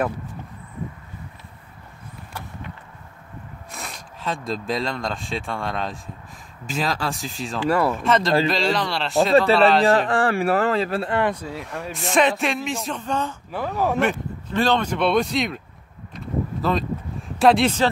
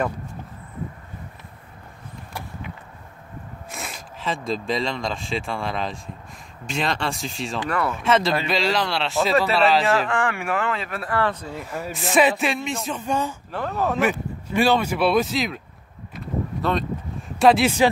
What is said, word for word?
هاد بالله من الشيطان الرجيم. Bien insuffisant. Non. هاد بالله من الشيطان الرجيم. un, mais normalement il n'y a pas de un. C'est sept ennemis sur vingt. Normalement, non. Mais, mais non, mais c'est pas possible. Non mais t'additionnes.